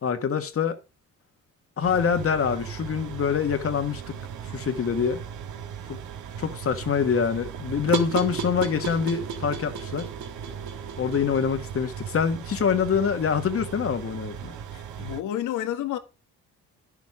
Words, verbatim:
Arkadaş da hala der abi şu gün böyle yakalanmıştık şu şekilde diye. Çok, çok saçmaydı yani. Biraz utanmıştım ama geçen bir park yapmışlar. Orada yine oynamak istemiştik. Sen hiç oynadığını ya hatırlıyorsun değil mi ama bu oyunu? Bu oyunu oynadım ama